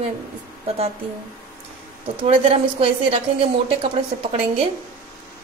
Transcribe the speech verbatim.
मैं बताती हूँ। तो थोड़ी देर हम इसको ऐसे ही रखेंगे, मोटे कपड़े से पकड़ेंगे